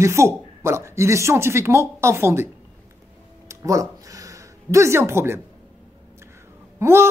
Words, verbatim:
Il est faux. Voilà. Il est scientifiquement infondé. Voilà. Deuxième problème. Moi,